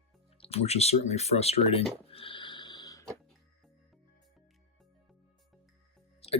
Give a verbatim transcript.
which is certainly frustrating. I